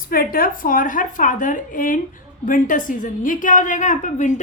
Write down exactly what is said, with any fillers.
Sweater for her father in winter season. ये क्या हो जाएगा यहाँ पे विंटर